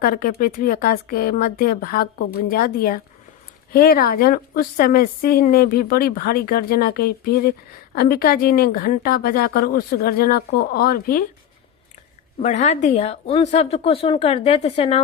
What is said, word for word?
करके पृथ्वी आकाश के मध्य भाग को गुंजा दिया। हे राजन, उस समय सिंह ने भी बड़ी भारी गर्जना की। फिर अंबिका जी ने घंटा बजाकर उस गर्जना को और भी बढ़ा दिया। उन शब्द को सुनकर दैत्य सेना